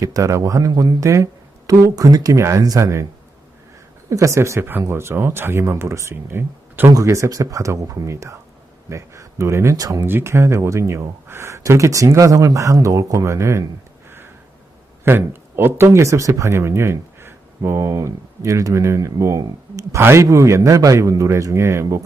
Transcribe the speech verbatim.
겠다라고 하는 건데 또 그 느낌이 안 사는, 그러니까 셉셉한 거죠. 자기만 부를 수 있는. 전 그게 셉셉하다고 봅니다. 네, 노래는 정직해야 되거든요. 저렇게 진가성을 막 넣을 거면은, 그러니까 어떤 게 셉셉하냐면요, 뭐 예를 들면은 뭐 바이브, 옛날 바이브 노래 중에 뭐